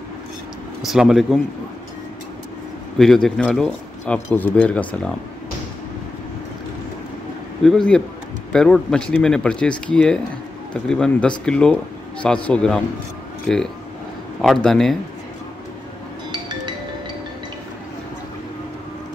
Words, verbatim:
अस्सलाम वालेकुम वीडियो देखने वालों, आपको ज़ुबैर का सलाम। व्यूअर्स, ये पैरोट मछली मैंने परचेज़ की है, तकरीबन दस किलो सात सौ ग्राम के आठ दाने हैं।